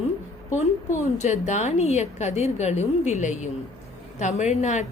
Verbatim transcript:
பொன் போன்ற தானிய கதிர்களும் விளையும். தமிழ்நாட்டில்